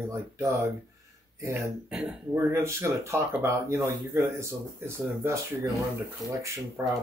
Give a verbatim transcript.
like Doug, and we're just going to talk about, you know, you're going to, as, a, as an investor, you're going to run into collection problems.